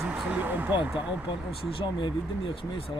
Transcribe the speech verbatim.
نخلي اون بان تاع اون بان اون سي جامي هذه الدنيا كش ما يصرى